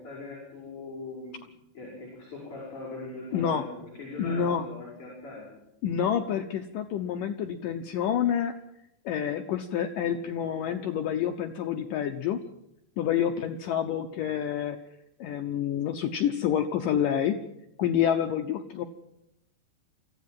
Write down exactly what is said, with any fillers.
tu che, che questo qua stava prendendo il posto, No, perché i giornali hanno fatto no, partita a te. no, perché è stato un momento di tensione e questo è è il primo momento dove io pensavo di peggio, dove io pensavo che ehm, succedesse qualcosa a lei, quindi avevo gli occhi